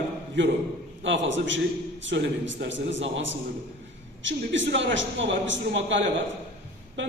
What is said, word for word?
euro. Daha fazla bir şey söylemeyeyim isterseniz, zaman sınırlı. Şimdi bir sürü araştırma var, bir sürü makale var.